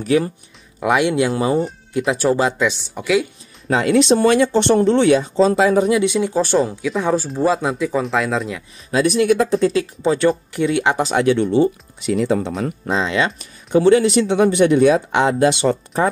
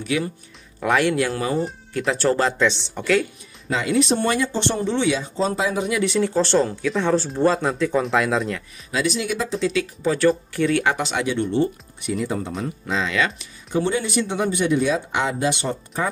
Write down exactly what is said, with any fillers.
game lain yang mau kita coba tes. Oke. Okay? Nah, ini semuanya kosong dulu ya. Kontainernya di sini kosong. Kita harus buat nanti kontainernya. Nah, di sini kita ke titik pojok kiri atas aja dulu. Sini, teman-teman. Nah, ya. Kemudian di sini teman-teman bisa dilihat ada shortcut